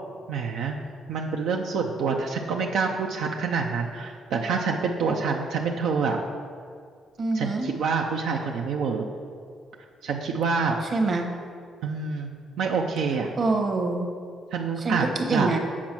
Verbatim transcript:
แหมมันเป็นเรื่องส่วนตัวแต่ฉันก็ไม่กล้าพูดชัดขนาดนั้นแต่ถ้าฉันเป็นตัวฉันฉันเป็นเธออ่ะฉันอือฮึคิดว่าผู้ชายคนนี้ไม่เวิร์กฉันคิดว่าใช่ไหมยอืมไม่โอเคอ่ะเออฉันฉันก็อาจจะคิดอย่างนั้น